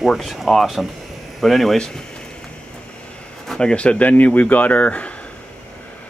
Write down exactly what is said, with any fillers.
Works awesome. But anyways, like I said, then you, we've got our